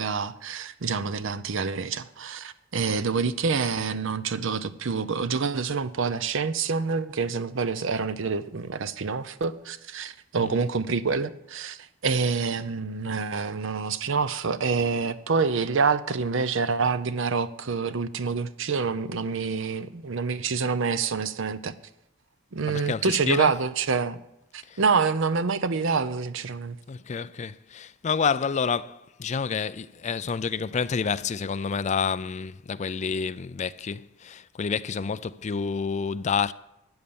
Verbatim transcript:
diciamo, dell'antica Grecia. E dopodiché non ci ho giocato più, ho giocato solo un po' ad Ascension, che se non sbaglio era un episodio, era spin-off, o comunque un prequel, e, mm, eh, non uno spin-off. E poi gli altri invece Ragnarok, l'ultimo che è uscito, non, non mi, non mi ci sono messo onestamente. Ma perché Mm, non ti tu ci hai ispira? giocato? Cioè... No, eh, non mi è mai capitato, sinceramente. Ok, ok. No, guarda, allora, diciamo che eh, sono giochi completamente diversi secondo me da, mm, da quelli vecchi. Quelli vecchi sono molto più dark,